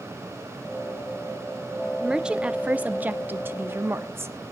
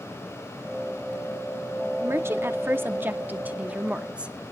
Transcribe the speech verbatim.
The merchant at first objected to these remarks,